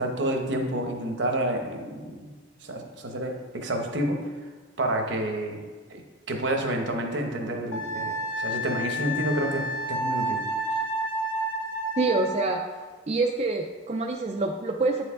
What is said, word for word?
todo el tiempo intentar eh, o sea, ser exhaustivo para que, que puedas eventualmente entender el, eh, o sea, ese tema. Y ese sentido creo que, que es muy útil. Sí, o sea, y es que, como dices, lo, lo puedes